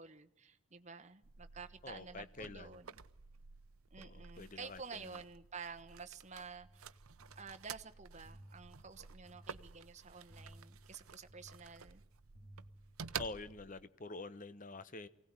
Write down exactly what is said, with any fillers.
'Di ba? Oo, Magkakitaan na lang kahit po kailan. yun. Oo, Mm, pwede na kayo po kahit kailan. ngayon parang mas ma ah, dasa po ba ang kausap niyo ng kaibigan niyo sa online kaysa po sa personal? Oo, yun nga lagi puro online na kasi